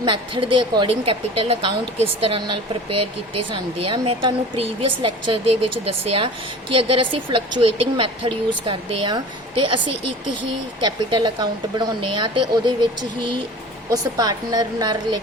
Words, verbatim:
Method ਦੇ according capital account ਕਿਸ ਤਰ੍ਹਾਂ ਨਾਲ ਪ੍ਰਿਪੇਅਰ ਕੀਤੇ ਜਾਂਦੇ ਆ। ਮੈਂ ਤੁਹਾਨੂੰ ਪ੍ਰੀਵੀਅਸ ਲੈਕਚਰ ਦੇ ਵਿੱਚ ਦੱਸਿਆ ਕਿ ਅਗਰ ਅਸੀਂ ਫਲਕਚੁਏਟਿੰਗ ਮੈਥਡ ਯੂਜ਼ ਕਰਦੇ ਆ ਤੇ ਅਸੀਂ ਇੱਕ ਹੀ ਕੈਪੀਟਲ ਅਕਾਊਂਟ ਬਣਾਉਂਦੇ ਆ ਤੇ ਉਹਦੇ ਵਿੱਚ ਹੀ ਉਸ ਪਾਰਟਨਰ ਨਾਲ